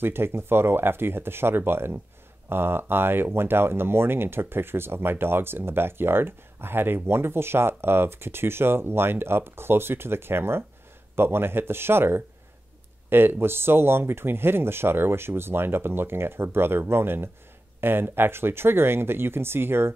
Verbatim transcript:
taking the photo after you hit the shutter button. Uh, I went out in the morning and took pictures of my dogs in the backyard. I had a wonderful shot of Katusha lined up closer to the camera, but when I hit the shutter, it was so long between hitting the shutter, where she was lined up and looking at her brother Ronan, and actually triggering that you can see here